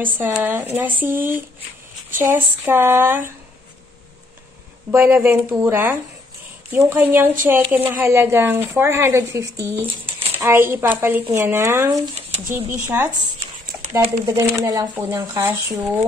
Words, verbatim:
sa na si Cheska Buenaventura. Yung kanyang cheque na halagang four hundred fifty ay ipapalit niya ng G B shots. Dadagdagan niya na lang po ng cash yung